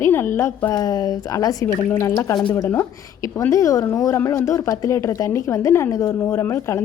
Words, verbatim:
நல்லா ப அலசி விடணும், நல்லா கலந்து விடணும். இப்போ வந்து இது ஒரு நூறு எம்எல் வந்து ஒரு பத்து லிட்டர் தண்ணிக்கு வந்து நான் இது ஒரு நூறு எம்எல் கலந்து